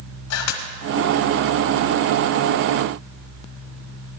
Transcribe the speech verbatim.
(no speech)